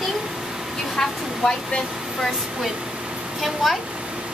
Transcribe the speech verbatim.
everything, you have to wipe it first with Kim wipe.